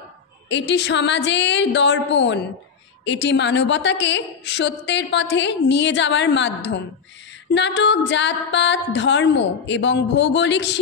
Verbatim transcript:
এটি সমাজের দর্পণ, এটি মানবতাকে সত্যের পথে নিয়ে যাওয়ার মাধ্যম। নাটক জাতপাত, ধর্ম এবং ভৌগোলিক